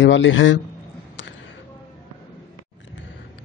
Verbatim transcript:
वाले हैं।